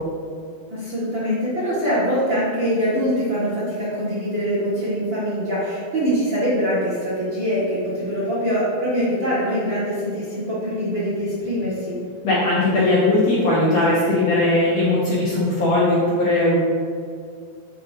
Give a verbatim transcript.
Assolutamente, però sai a volte anche gli adulti fanno fatica a condividere le emozioni in famiglia, quindi ci sarebbero anche strategie che potrebbero proprio, proprio aiutare noi grandi a sentirsi un po' più liberi di esprimersi. Beh, anche per gli adulti può aiutare a scrivere le emozioni su un foglio oppure